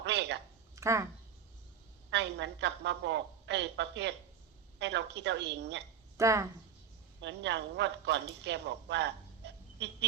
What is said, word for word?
เลขอ่ะค่ะให้เหมือนกับมาบอกเออประเภทให้เราคิดเอาเองเนี่ยจ้าเหมือนอย่างงวดก่อนที่แกบอกว่า